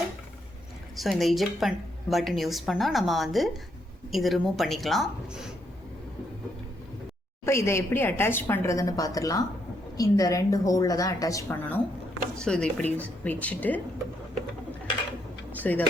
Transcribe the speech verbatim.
So இந்த eject பண் button use பண்ணால் நம்ம வந்து இது ரிமூவ் பண்ணிக்கலாம். இப்போ இதை எப்படி அட்டாச் பண்ணுறதுன்னு பார்த்துடலாம். இந்த ரெண்டு ஹோலில் தான் அட்டாச் பண்ணணும். ஸோ இதை இப்படி வச்சுட்டு ஸோ இதை